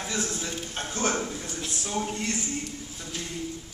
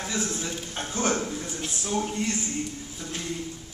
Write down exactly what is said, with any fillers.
The fact is, is that I could, because it's so easy to be